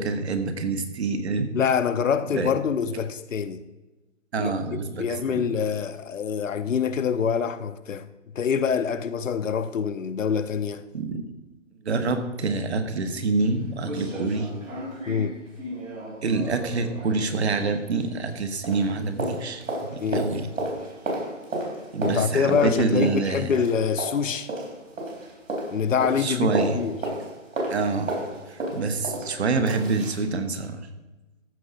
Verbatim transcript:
الباكنستي لا انا جربت برضو الاوزبكستاني، اه بيعمل الأوزبكستاني. بيعمل آه، آه، عجينة كده جواها لحمة وبتاع. انت ايه بقى الاكل مثلا جربته من دولة تانية؟ جربت أكل صيني وأكل كوري. مم. الأكل الكوري شوية عجبني، الأكل الصيني ما عجبنيش مم. أوي، انت على بس كده بقى حبيت هتلاقيك بتحب ال السوشي، ان ده عليه جديد شوية. كتير. اه بس شوية بحب السويت أند ساور.